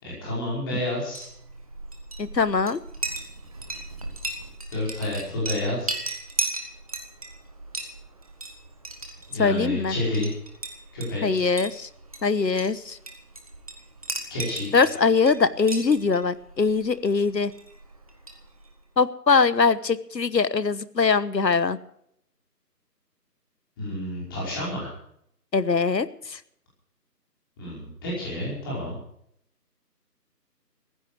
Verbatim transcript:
E tamam, beyaz. E tamam. Dört ayaklı beyaz. Söyleyeyim Yani mi? kedi, köpek, Hayır. Hayır. keçi. Dört ayağı da eğri diyor bak. Eğri eğri. Hoppa ver çekirge öyle zıplayan bir hayvan. Hmm, tavşan mı? Evet. Hmm, peki, tamam.